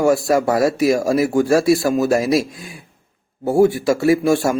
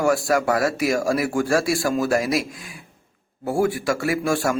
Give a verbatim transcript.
વસતા ભારતીય અને ગુજરાતી સમુદાયને બહુ જ તકલીફનો સામનો